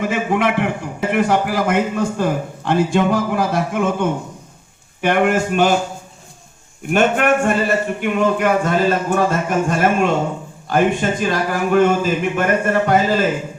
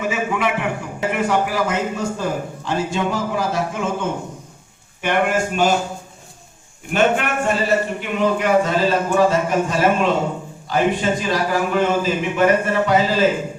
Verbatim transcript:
मध्ये गुन्हा ठरतो त्यावेळेस आपल्याला माहित नसतं आणि जेव्हा गुन्हा दाखल होतो त्यावेळेस मग नकळत झालेल्या चुकीमुळे किंवा झालेला गुन्हा दाखल झाल्यामुळे आयुष्याची राखरांगोळी होते। मी बऱ्याच जरा पाहिलेलं आहे